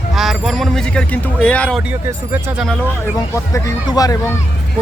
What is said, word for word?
আর বর্মন মিউজিকের কিন্তু এআর অডিওকে শুভেচ্ছা জানালো এবং প্রত্যেক ইউটিউবার এবং